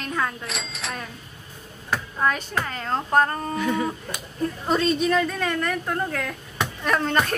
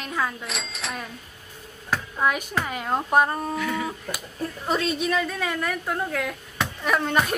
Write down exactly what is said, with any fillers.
nine hundred. Ayan. Ayos nga eh. Oh. Parang original din eh. Na yung tunog eh. Ayan, may nakikita.